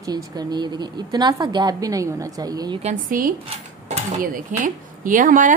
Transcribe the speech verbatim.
Change करनी है। ये देखें इतना सा गैप भी नहीं होना चाहिए। यू कैन सी, ये देखें ये हमारा